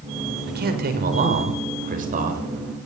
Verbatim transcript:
I can't take him along, Chris thought.